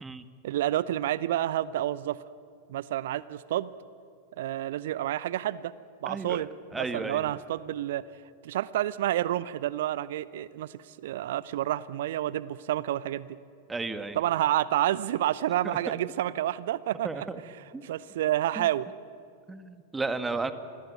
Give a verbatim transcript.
امم. الادوات اللي معايا دي بقى هبدا اوظفها. مثلا عايز اصطاد، آه لازم يبقى معايا حاجه حاده بعصايه. ايوه مثلا ايوه لو انا ايوه. هصطاد بال مش عارف بتاع دي اسمها ايه، الرمح ده اللي هو راح جاي ماسك س- امشي بالراحه في الميه وادبه في سمكه والحاجات دي. ايوه ايوه. طبعا هتعذب عشان اعمل حاجه اجيب سمكه واحده بس آه، هحاول. لا انا